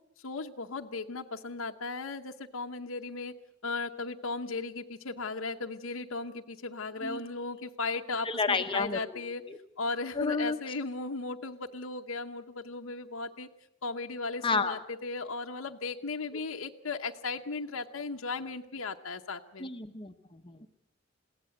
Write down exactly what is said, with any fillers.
सोच बहुत देखना पसंद आता है, जैसे टॉम एंड जेरी में अ, कभी टॉम जेरी के पीछे भाग रहा है, कभी जेरी टॉम के पीछे भाग रहा है, उन लोगों की फाइट जो आपस में लड़ाइयाँ दिखाई होती जाती है। थी। और हुँ, ऐसे ही मो मोटू पतलू हो गया, मोटू पतलू में भी बहुत ही कॉमेडी वाले सीन हाँ। आते थे और मतलब देखने में भी एक एक्साइटमेंट रहता है, एन्जॉयमेंट भी आता है साथ में। हुँ, हुँ, हुँ, हुँ।